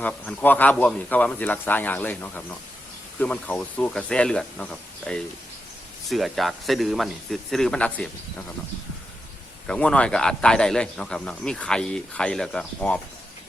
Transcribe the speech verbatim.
ครับหันข้อขาบวมนี่เขาว่ามันจะรักษายากเลยเนาะครับเนาะคือมันเขาสู้กระแสเลือดเนาะครับไอเสื่อจากสะดือมันนี่สะดือมันอักเสบนะครับเนาะกับง่วงน้อยก็อาจตายได้เลยเนาะครับเนาะมีไข่ไข่แล้วก็หอบ